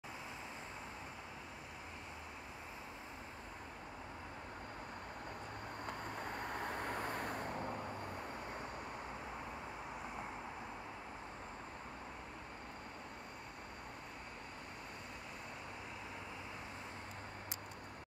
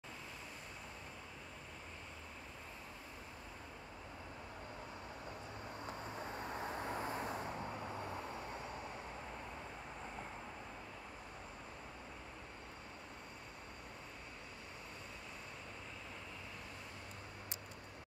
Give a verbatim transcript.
(no speech)